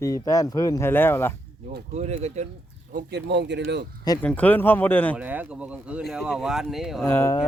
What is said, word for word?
ตีแป้นพื้นให้แล้วล่ะโยคืนนี่ก็จนหกเจ็ดโมงจะได้เลิกเฮ็ดกลางคืนพร้อมบ่เด้อนี่พอแล้วก็บ่กลางคืนแล้วว่าวันนี้ว่า